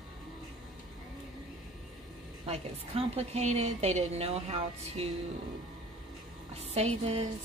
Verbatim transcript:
like it's complicated. They didn't know how to say this.